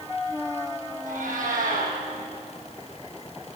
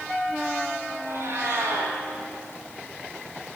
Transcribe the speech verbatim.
(no speech)